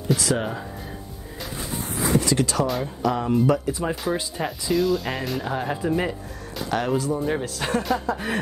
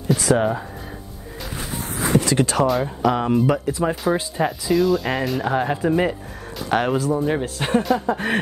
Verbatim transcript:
It's a, it's a guitar, um, but it's my first tattoo, and uh, I have to admit, I was a little nervous.